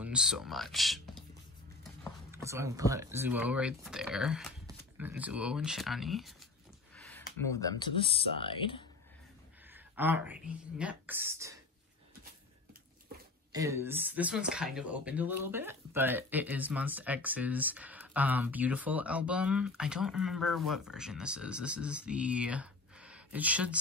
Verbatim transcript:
so much. So I can put Zuo right there, and then Zuo and Shani. Move them to the side. Alrighty, next is, this one's kind of opened a little bit, but it is Monsta X's um, Beautiful album. I don't remember what version this is. This is the, it should